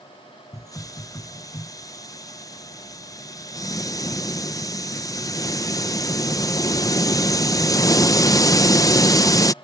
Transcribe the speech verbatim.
(no speech)